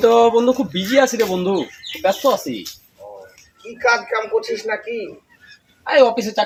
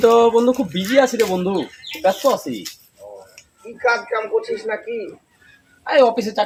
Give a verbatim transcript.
তো বন্ধু খুব বিজি আছি রে বন্ধু, ব্যস্ত আছি। কি কাজ কাম করছিস নাকি? এই অফিসে